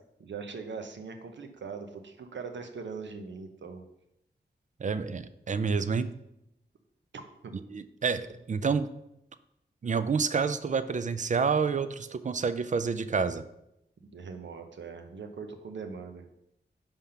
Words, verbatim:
Já chegar assim é complicado. Pô, o que que o cara tá esperando de mim, então? É, é, é mesmo, hein? E- é, então, em alguns casos tu vai presencial e outros tu consegue fazer de casa. Remoto, é. De acordo com demanda.